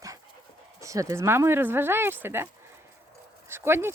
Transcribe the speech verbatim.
Що, ти з мамою розважаєшся, так? Да? Шкоднічаєш?